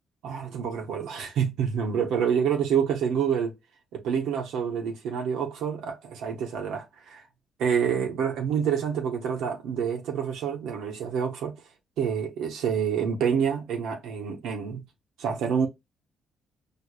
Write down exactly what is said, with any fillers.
Ah, tampoco recuerdo el nombre, pero yo creo que si buscas en Google eh, películas sobre el diccionario Oxford, ah, pues ahí te saldrá. Eh, pero es muy interesante porque trata de este profesor de la Universidad de Oxford que se empeña en, a- en, en, o sea, hacer un